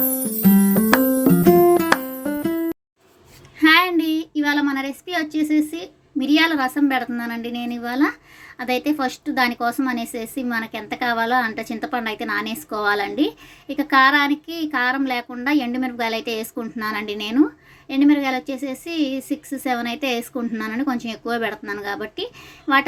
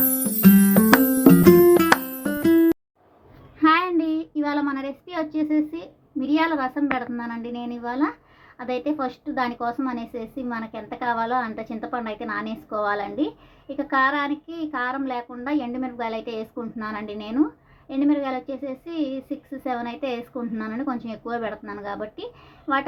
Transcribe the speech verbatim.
Hi అండి, ఇవాళ మన రెసిపీ వచ్చేసేసి మిరియాల రసం పెడుతున్నానండి నేను ఇవాళ. అదైతే ఫస్ట్ దానికోసం అనేసేసి మనకు ఎంత కావాలో అంత చింతపండు అయితే నానేసుకోవాలండి. ఇక కారానికి కారం లేకుండా ఎండుమిరపకాయలు అయితే వేసుకుంటున్నానండి నేను. ఎండుమిరపకాయలు వచ్చేసేసి సిక్స్ సెవెన్ అయితే వేసుకుంటున్నానండి, కొంచెం ఎక్కువ పెడుతున్నాను కాబట్టి. వాటి